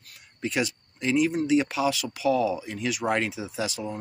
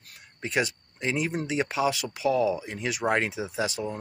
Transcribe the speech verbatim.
Because, and even the Apostle Paul, in his writing to the Thessalonians,